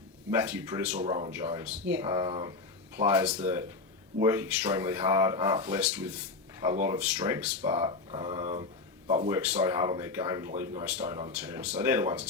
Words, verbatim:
Matthew Priddis or Rowan Jones. Yeah. Um, players that work extremely hard, aren't blessed with a lot of strengths, but um, but work so hard on their game and leave no stone unturned. So they're the ones